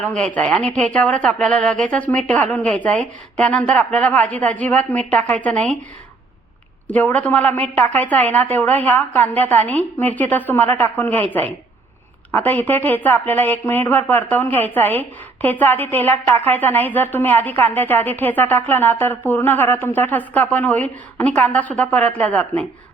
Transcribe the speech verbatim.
घालून घ्यायचं आहे आणि ठेच्यावरच आपल्याला लगेचच मीठ घालून घ्यायचं आहे. त्यानंतर आपल्याला भाजीत अजिबात मीठ टाकायचं नाही. जेवढं तुम्हाला मीठ टाकायचं आहे ना तेवढं ह्या कांद्यात आणि मिरचीतच तुम्हाला टाकून घ्यायचं आहे. आता इथे ठेचा आपल्याला एक मिनिटभर परतवून घ्यायचा आहे. ठेचा आधी तेलात टाकायचा नाही. जर तुम्ही आधी कांद्याच्या आधी ठेचा टाकला ना तर पूर्ण घरात तुमचा ठसका पण होईल आणि कांदा सुद्धा परतला जात नाही.